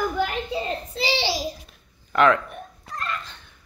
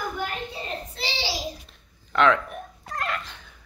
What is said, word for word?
I can't see. All right.